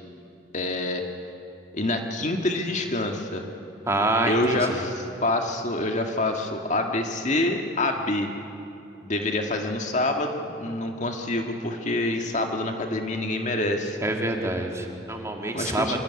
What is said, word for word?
É, e na quinta ele descansa. Ah, eu já faço, eu já faço A B C, A B. Deveria fazer no sábado, não consigo, porque sábado na academia ninguém merece. É verdade. Normalmente Mas sábado